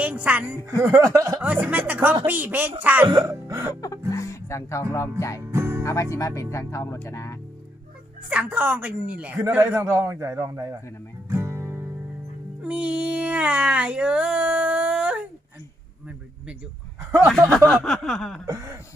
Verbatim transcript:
เพลงฉันโอ้สิมาตะคอปปี้เพลงฉันสังทองลองใจเอาไปสิมาเป็นสังทองรจนาสังทองกันนี่แหละคืออะไรสังทองลองใจลองได้ป่ะคืออะไรไหมเมียเอ้ยมันเป็นอยู่